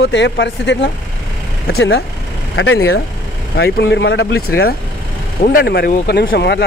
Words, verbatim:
పోతే పరిస్థితి ఎట్లా వచ్చిందా? కట్ అయింది కదా. ఇప్పుడు మీరు మళ్ళీ డబ్బులు ఇచ్చారు కదా, ఉండండి మరి ఒక నిమిషం మాట్లాడ